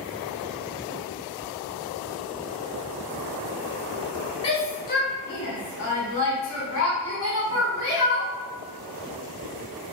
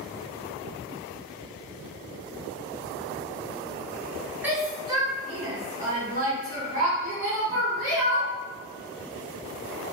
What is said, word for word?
Mister Penis, I'd like to wrap you in a burrito.